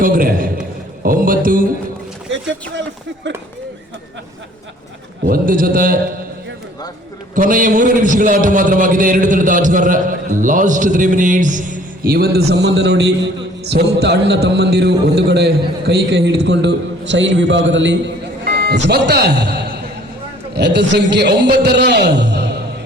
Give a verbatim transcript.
ತೊಗರೆ ಒಂಬತ್ತು ಒಂದು ಜೊತೆ ಕೊನೆಯ ಮೂರು ನಿಮಿಷಗಳ ಆಟ ಮಾತ್ರವಾಗಿದೆ. ಎರಡು ತಂಡದ ಆಟಗಾರರ ಲಾಸ್ಟ್ ತ್ರೀ ಮಿನಿಟ್ಸ್. ಈ ಒಂದು ಸಂಬಂಧ ನೋಡಿ, ಸ್ವಂತ ಅಣ್ಣ ತಮ್ಮಂದಿರು ಒಂದು ಕಡೆ ಕೈ ಕೈ ಹಿಡಿದುಕೊಂಡು ಶೈನ್ ವಿಭಾಗದಲ್ಲಿ ಸಂಖ್ಯೆ ಒಂಬತ್ತರ